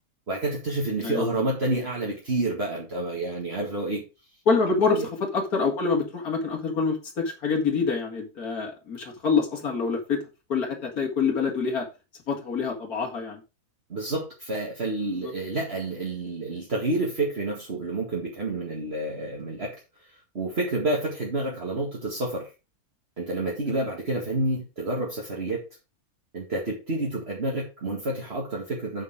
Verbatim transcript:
وبعد كده تكتشف إن في أيوه. أهرامات تانية أعلى بكتير بقى، أنت يعني عارف اللي هو إيه، كل ما بتمُر يعني بثقافات أكتر أو كل ما بتروح أماكن أكتر، كل ما بتستكشف حاجات جديدة، يعني أنت مش هتخلّص أصلًا لو لفّيت في كل حتّة، هتلاقي كل بلد وليها صفاتها وليها طبعها يعني. بالضبط، ف فال بالضبط. لأ ال ال التغيير الفكري نَفْسه اللي ممكن بيتعمل من ال من الأكل، وفكرة بقى فتح دماغك على نقطة السفر، أنت لمّا تيجي بقى بعد كده فاهمني، تجرّب سفريات، أنت هتبتدي تبقى دماغك منفتحة أكتر لفكرة إن أنا